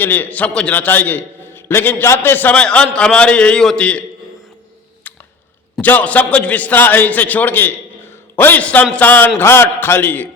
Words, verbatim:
के लिए सब कुछ रचाई गई, लेकिन जाते समय अंत हमारी यही होती है, जो सब कुछ विस्तार यहीं से छोड़ के वही शमशान घाट खाली है।